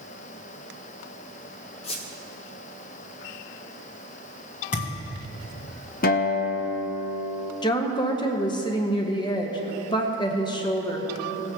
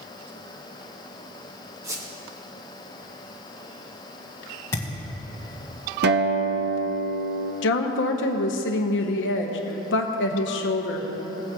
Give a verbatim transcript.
John Thornton was sitting near the edge, Buck at his shoulder.